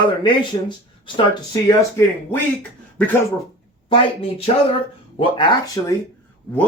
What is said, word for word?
other nations start to see us getting weak because we're fighting each other. Well, actually, we'll